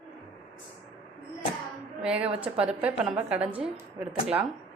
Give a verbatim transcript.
வேக வச்ச பருப்பை இப்போ நம்ம கடைஞ்சி எடுத்துக்கலாம்.